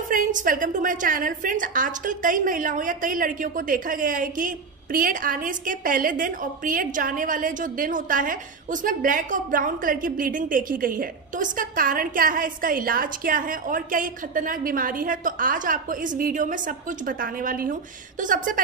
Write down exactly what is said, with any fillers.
Friends, welcome to my channel. Friends, आजकल कई महिलाओं या कई लड़कियों को देखा गया है कि पीरियड आने के पहले दिन और पीरियड जाने वाले जो दिन होता है उसमें ब्लैक और ब्राउन कलर की ब्लीडिंग देखी गई है। तो इसका कारण क्या है, इसका इलाज क्या है और क्या ये खतरनाक बीमारी है, तो आज आपको इस वीडियो में सब कुछ बताने वाली हूँ। तो सबसे